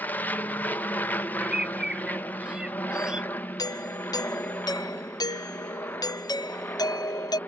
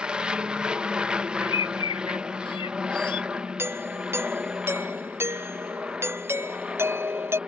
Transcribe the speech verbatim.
(no speech)